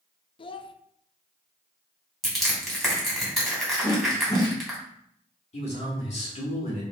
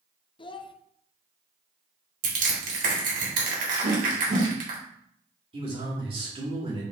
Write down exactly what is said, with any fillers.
He was on his stool and it